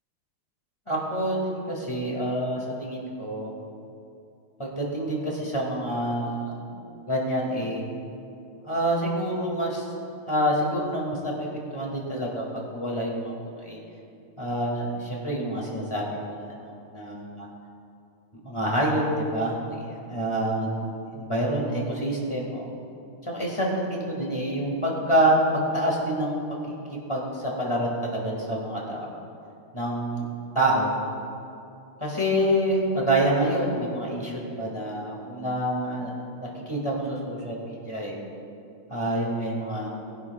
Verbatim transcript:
Ako din kasi, ah, sa tingin ko, pagdating din kasi sa mga ganyan, eh, ah, siguro mas, ah, siguro na mas naapektuhan din talaga 'pag nawala yung mga puno, eh, ah, siyempre yung mga sinasabi mo na ano, na mga hayop 'di ba, nag ah, environ ecosystem o tsaka isa sa tingin ko din, eh, yung pagka pagtaas din ng pakikipagsapalaran talaga sa mga tao ng tao. Kasi kagaya ngayon may mga issue 'di ba na kung na nakikita mo sa social media, eh, ah, yung may mga